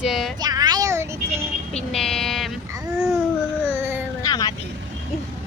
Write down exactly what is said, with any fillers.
ചായ കുടിച്ച് പിന്നെ ആ മതി.